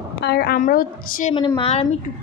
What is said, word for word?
আর আমরা হচ্ছে মানে মা আর আমি